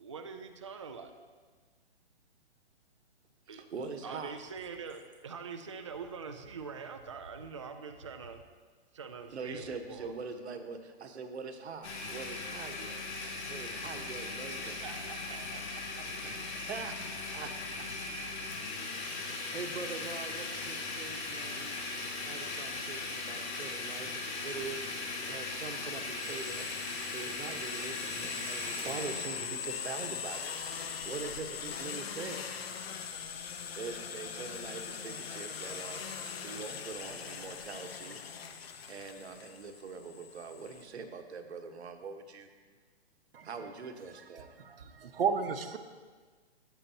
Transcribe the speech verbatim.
What is eternal life? What is Are they saying that? How they saying that we're gonna see wrath? I, you know, I'm just trying to trying to. No, you said you said what is life? What I said? What is high? What is higher? What is higher? Hey, brother, Lord, what's this thing? I had a conversation about eternal life. What it is? You have some come up and say that there is not religion, and the Father seems to be confounded by it. What is this that these men are saying? There's eternal life is figurative that uh, we won't put on immortality and uh, and live forever with God. What do you say about that, Brother Ron? What would you, how would you address that? According to Scripture.